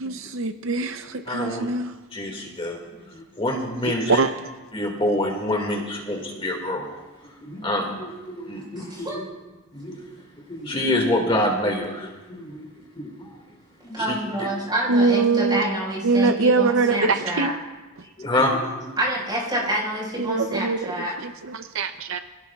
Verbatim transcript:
I'm sleepy. Sleep past now. Jesse, though. One minute she wants to be a boy, and one minute she wants to be a girl. Um, she is what God made her. Um, you ever heard of Snapchat? Huh? I done effed up analysis on Snapchat.